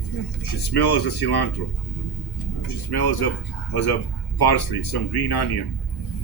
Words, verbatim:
She smells as a cilantro. She smells as a, as a parsley, some green onion.